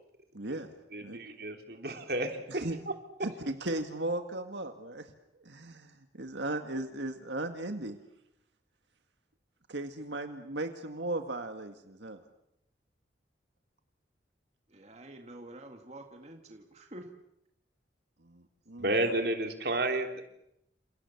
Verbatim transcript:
Yeah. Then you just be black. In case more come up, right? It's un it's, it's unending. In case he might make some more violations, huh? Yeah, I ain't know what I was walking into. Abandoning his client.